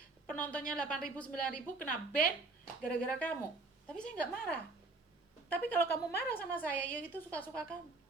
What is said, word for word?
penontonnya delapan ribu, sembilan ribu, kena ban gara-gara kamu. Tapi saya nggak marah. Tapi kalau kamu marah sama saya, ya itu suka-suka kamu.